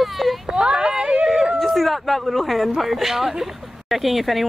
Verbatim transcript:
Bye. You see that, that little hand poke out? Checking if anyone